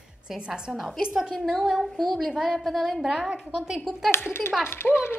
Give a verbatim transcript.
Sensacional. Isso aqui não é um publi, vale a pena lembrar que quando tem publi tá escrito embaixo, publi